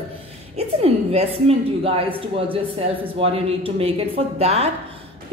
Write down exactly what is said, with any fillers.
It's an investment, you guys, towards yourself is what you need to make it. For that,